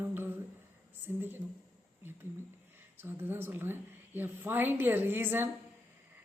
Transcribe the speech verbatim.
ன்றது சிந்திக்கணும் எப்பயுமே. ஸோ அதுதான் சொல்கிறேன். எ ஃபைண்ட் எ ரீசன்